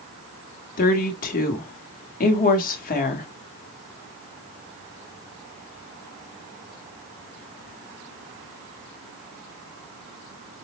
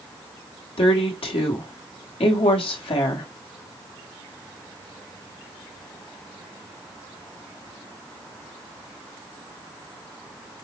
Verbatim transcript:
thirty-two. A horse fair.